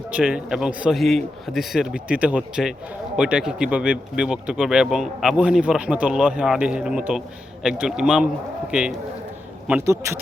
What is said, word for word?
হচ্ছে এবং সহি হাদিসের ভিত্তিতে হচ্ছে ওইটাকে কীভাবে বিভক্ত করবে। এবং আবু হানিফা রাহমাতুল্লাহি আলাইহির মতো একজন ইমামকে মানে তুচ্ছ